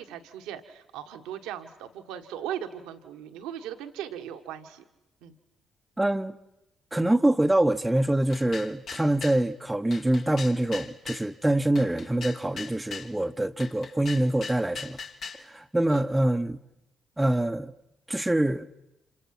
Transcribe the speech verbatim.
才出现呃很多这样子的不婚所谓的不婚不育，你会不会觉得跟这个也有关系？嗯嗯，可能会回到我前面说的，就是他们在考虑，就是大部分这种就是单身的人，他们在考虑就是我的这个婚姻能给我带来什么。那么，嗯呃，就是